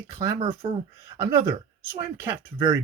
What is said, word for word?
clamor for another, so I am kept very